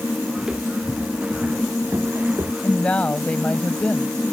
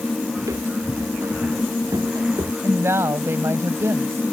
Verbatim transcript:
And now they might have been.